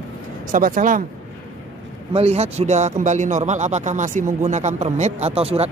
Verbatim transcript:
Sahabat salam, melihat sudah kembali normal, apakah masih menggunakan permit atau surat